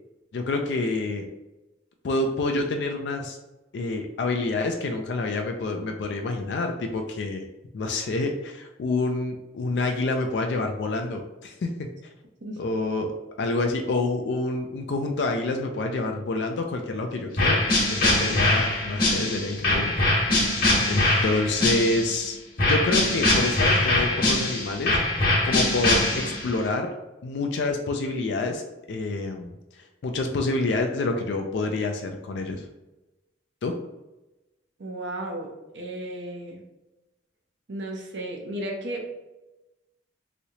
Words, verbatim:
Yo creo que puedo, puedo yo tener unas eh, habilidades que nunca en la vida me, pod- me podría imaginar, tipo que, no sé, un, un águila me pueda llevar volando o algo así, o un, un conjunto de águilas me pueda llevar volando a cualquier lado que yo quiera. Eso sería, no sé, sería increíble. Entonces, yo creo que por esa vez me voy por los animales, como por explorar muchas posibilidades, eh, muchas posibilidades de lo que yo podría hacer con ellos. ¿Tú? Wow, no sé, mira que